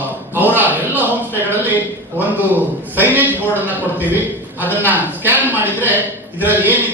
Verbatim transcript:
ಅವರ ಎಲ್ಲ ಹೋಮ್ ಸ್ಟೇಗಳಲ್ಲಿ ಒಂದು ಸೈನೇಜ್ ಬೋರ್ಡ್ ಅನ್ನ ಕೊಡ್ತೀವಿ. ಅದನ್ನ ಸ್ಕ್ಯಾನ್ ಮಾಡಿದ್ರೆ ಇದರಲ್ಲಿ ಏನಿದೆ